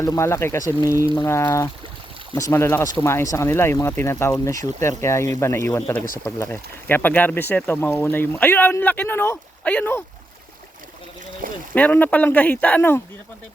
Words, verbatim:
lumalaki kasi may mga mas malalakas kumain sa kanila, yung mga tinatawag na shooter, kaya yung iba naiwan talaga sa paglaki. Kaya pag harvest ito, mauuna yung ayun, ang laki no, no? Ayun no. Meron na palang gahita, ano?